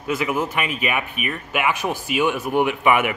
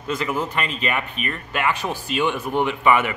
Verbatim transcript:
There's like a little tiny gap here. The actual seal is a little bit farther